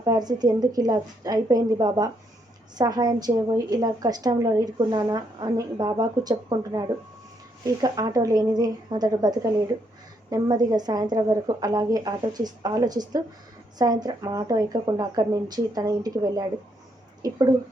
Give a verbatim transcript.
పరిస్థితి ఎందుకు ఇలా అయిపోయింది బాబా, సహాయం చేయబోయి ఇలా కష్టంలో ఇరుక్కున్నానా అని బాబాకు చెప్పుకుంటున్నాడు. ఇక ఆటో లేనిదే అతడు బతకలేడు. నెమ్మదిగా సాయంత్రం వరకు అలాగే ఆటో ఆలోచిస్తూ సాయంత్రం ఆటో ఎక్కకుండా అక్కడి నుంచి తన ఇంటికి వెళ్ళాడు. ఇప్పుడు